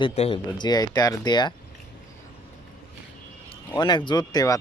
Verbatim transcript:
দিতে হইব জিআই তার দেয়া অনেক জোরতে